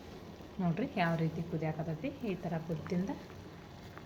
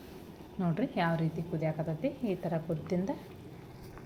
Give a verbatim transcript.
ನೋಡಿರಿ ಯಾವ ರೀತಿ ಕುದಿಯಾಕತ್ತೈತಿ. ಈ ಥರ ಕುದ್ದಿಂದ